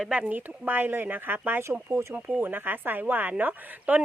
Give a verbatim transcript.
แบบนี้ทุกใบเลยนะคะป้ายชมพูชมพูนะคะสายหวานเนาะต้น